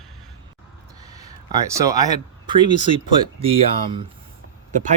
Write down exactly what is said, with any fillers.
All right, so I had previously put the um, the pipe